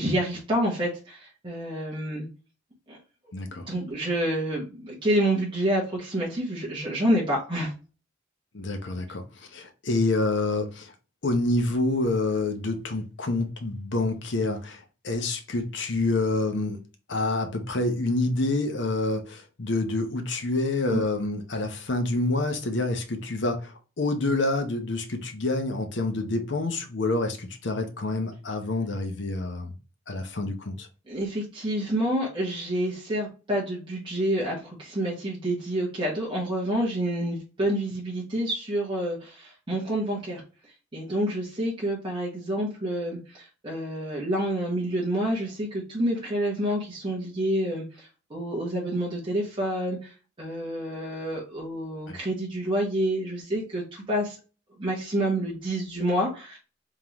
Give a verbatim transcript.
J'y arrive pas en fait. Hem, D'accord. donc je quel est mon budget approximatif? Je je j'en ai pas. D'accord, d'accord. Et heu, au niveau, heu, de ton compte bancaire, est-ce que tu, hem, as à peu près une idée, heu, de de où tu es, hem, à la fin du mois? C'est-à-dire, est-ce que tu vas au-delà de de ce que tu gagnes en termes de dépenses ou alors est-ce que tu t'arrêtes quand même avant d'arriver à à la fin du compte? Effectivement, j'ai certes pas de budget approximatif dédié aux cadeaux. En revanche, j'ai une bonne visibilité sur, heu, mon compte bancaire et donc je sais que, par exemple, heu heu, là, on est en milieu de mois, je sais que tous mes prélèvements qui sont liés, heu, aux aux abonnements de téléphone, heu, au Ouais. crédit du loyer, je sais que tout passe maximum le dix du mois